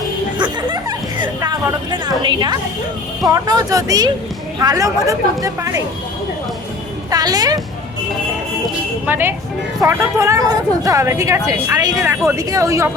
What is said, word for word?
না গণতুলে নাম নেই না, ফটো যদি ভালো মতো তুলতে পারে তাহলে মানে ফটো তোলার মতো তুলতে হবে, ঠিক আছে? আর এই যে দেখো ওদিকে ওই